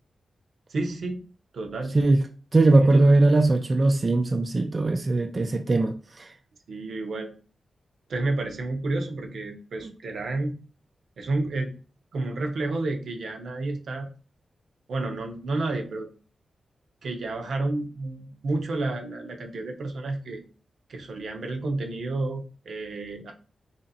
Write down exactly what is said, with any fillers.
Sí, sí, sí, total. Sí, sí, yo me acuerdo de Entonces, ver a las ocho Los Simpsons y todo ese, ese tema. sí, yo igual. Entonces me parece muy curioso porque pues eran, es un, eh, como un reflejo de que ya nadie está, bueno, no, no nadie, pero que ya bajaron mucho la, la- la cantidad de personas que, que solían ver el contenido, eh,